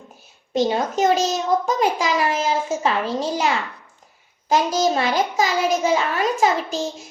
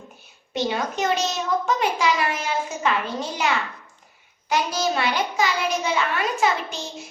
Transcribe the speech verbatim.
പിനോക്കിയുടെ ഒപ്പമെത്താൻ അയാൾക്ക് കഴിഞ്ഞില്ല. തന്റെ മരക്കാലടികൾ ആന ചവിട്ടി